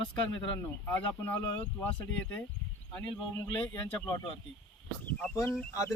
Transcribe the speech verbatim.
नमस्कार मित्रांनो, आज आपण आलो आहोत वासडी येथे अनिल भाऊ मुगले यांच्या प्लॉटवरती. आपण